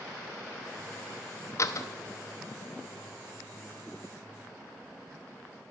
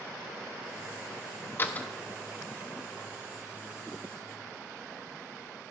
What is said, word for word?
(no speech)